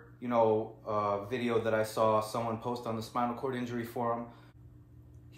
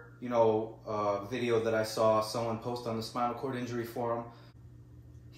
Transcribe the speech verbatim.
you know, uh, video that I saw someone post on the Spinal Cord Injury Forum.